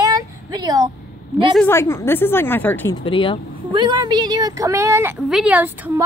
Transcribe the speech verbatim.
And video. This is like this is like my thirteenth video. We're gonna be doing command videos tomorrow.